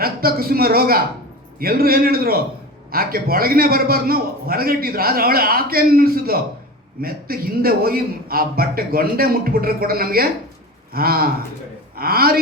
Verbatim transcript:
ರಕ್ತ ಕುಸುಮ ರೋಗ ಎಲ್ಲರೂ ಏನು ಹೇಳಿದ್ರು, ಆಕೆ ಒಳಗಿನೇ ಬರಬಾರ್ದು ಹೊರಗಟ್ಟಿದ್ರು. ಆದರೆ ಅವಳು ಆಕೆ ಏನು ನಿಲ್ಲಿಸಿದ್ಲು, ಮೆತ್ತ ಹಿಂದೆ ಹೋಗಿ ಆ ಬಟ್ಟೆ ಗೊಂಡೆ ಮುಟ್ಬಿಟ್ರೆ ಕೂಡ ನಮಗೆ ಹಾಂ ಆ